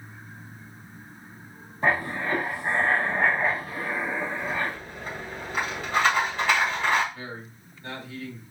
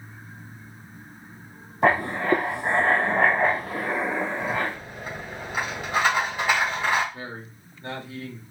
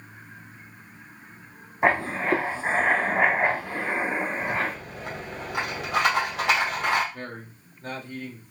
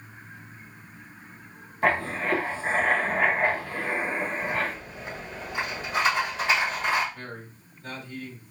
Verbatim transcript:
Mary, not heating